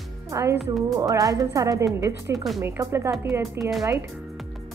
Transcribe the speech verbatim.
आइज़ू और आइज़ल सारा दिन लिपस्टिक और मेकअप लगाती रहती है, राइट।